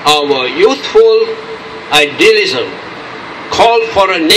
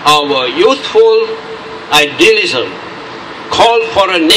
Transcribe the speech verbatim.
Our youthful idealism called for a